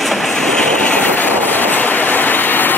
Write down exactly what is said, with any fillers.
(no speech)